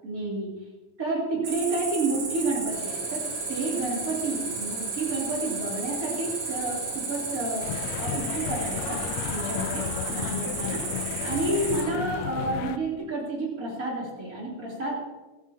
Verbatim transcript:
नेहमी. तर तिकडे काय ती मोठी गणपती आहे. तर ते गणपती, मोठी गणपती बघण्यासाठीच अ, खूपच अ, उत्सुक आणि मला अ, म्हणजे तिकडची जी प्रसाद असते आणि प्रसाद